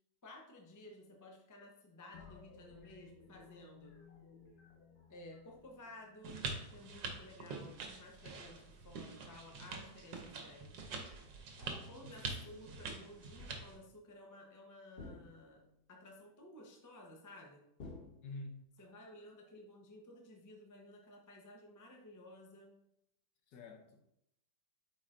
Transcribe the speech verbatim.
quatro dias você pode ficar na cidade do Rio de Janeiro mesmo, fazendo é, Corcovado, que é muito legal, mais pessoas de fora e tal, a experiência é Pão de Açúcar, o bondinho de Pão de Açúcar é uma, é uma atração tão gostosa, sabe? Uhum. Você vai olhando aquele bondinho todo de vidro, vai vendo aquela paisagem maravilhosa. Certo.